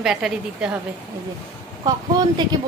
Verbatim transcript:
Battery দিতে হবে। এই যে কখন থেকে